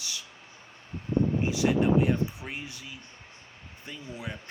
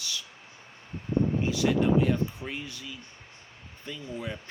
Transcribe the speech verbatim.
He said, now we have crazy thing where